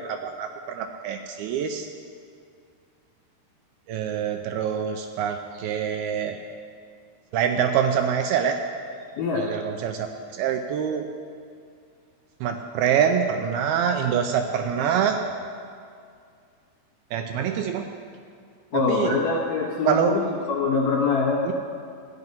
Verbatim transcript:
apa aku pernah pakai Axis, eh, terus pakai selain Telkom sama X L ya, yeah. Telkomsel sama X L itu Smartfren pernah, Indosat pernah, ya cuman itu sih bang. Oh, tapi kalau kalau udah pernah ya.